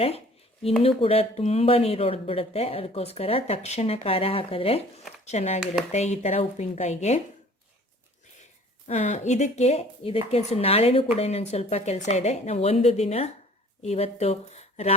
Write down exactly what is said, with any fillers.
ಇನ್ನೂ ಕೂಡ ತುಂಬ ನೀರು ಹೊಡೆದು ಬಿಡುತ್ತೆ. ಅದಕ್ಕೋಸ್ಕರ ತಕ್ಷಣ ಖಾರ ಹಾಕಿದ್ರೆ ಚೆನ್ನಾಗಿರುತ್ತೆ ಈ ಥರ ಉಪ್ಪಿನಕಾಯಿಗೆ. ಇದಕ್ಕೆ ಇದಕ್ಕೆ ನಾಳೆನೂ ಕೂಡ ಇನ್ನೊಂದು ಸ್ವಲ್ಪ ಕೆಲಸ ಇದೆ. ನಾವು ಒಂದು ದಿನ ಇವತ್ತು